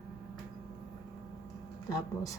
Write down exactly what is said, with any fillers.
Tapos,